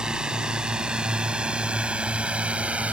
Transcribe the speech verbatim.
(no speech)